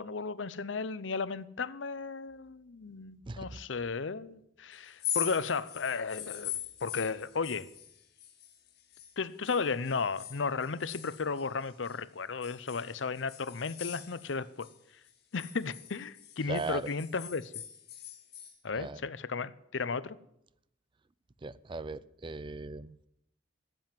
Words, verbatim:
no vuelvo a pensar en él ni a lamentarme. No sé. Porque, o sea, eh, porque, oye, tú, tú sabes que no, no, realmente sí prefiero borrar mi peor recuerdo. Esa, esa vaina atormenta en las noches después. quinientas, claro. quinientas veces. A ver, claro. Sácame, tírame otro. Ya, a ver. Eh...